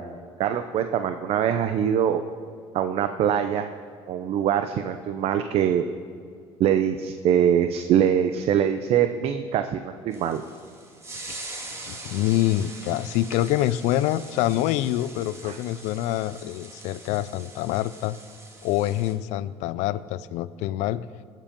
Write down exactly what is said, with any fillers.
Carlos, cuéntame, ¿alguna vez has ido a una playa o un lugar, si no estoy mal, que le dice, eh, le, se le dice Minca, si no estoy mal? Minca, sí, creo que me suena, o sea, no he ido, pero creo que me suena eh, cerca de Santa Marta, o es en Santa Marta, si no estoy mal.